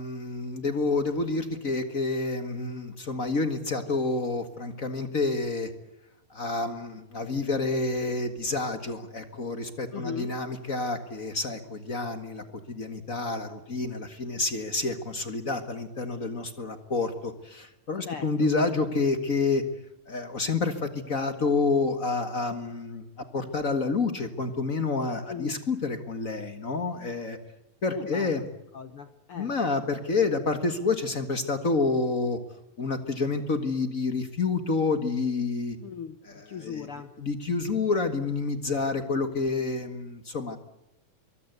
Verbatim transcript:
Mhmm, devo devo dirti che che, mhmm, insomma io ho iniziato francamente a mhmm, a vivere disagio, ecco, rispetto a una Mh-mh. dinamica che sai con gli anni, la quotidianità, la routine alla fine si è si è consolidata all'interno del nostro rapporto. Però è stato un Certo. disagio che che, ehm, ho sempre faticato a a mhmm, a portare alla luce, quantomeno a a Mh. discutere con lei, no, ehm, Come mai questa perché cosa? Eh. ma perché da parte sua c'è sempre stato un atteggiamento di di rifiuto, di Mh, di chiusura. ehm, di chiusura, di minimizzare quello che, mhmm, insomma